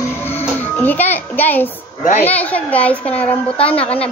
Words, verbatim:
Hindi ka, guys. Kana siya guys, kana rambutan na kana